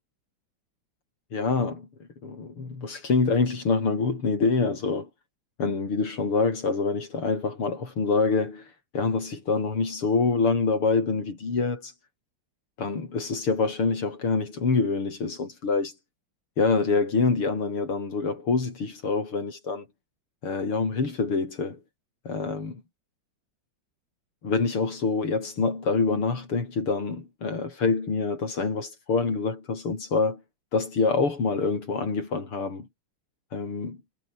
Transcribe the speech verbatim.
Ja, das klingt eigentlich nach 'ner guten Idee. Also, wenn wie du schon sagst, also, wenn ich da einfach mal offen sage, ja, dass ich da noch nicht so lang dabei bin wie die jetzt, dann ist es ja wahrscheinlich auch gar nichts Ungewöhnliches und vielleicht, ja, reagieren die anderen ja dann sogar positiv darauf, wenn ich dann, äh, ja, um Hilfe bete. Ähm, wenn ich auch so jetzt na darüber nachdenke, dann, äh, fällt mir das ein, was du vorhin gesagt hast, und zwar, dass die ja auch mal irgendwo angefangen haben. Ähm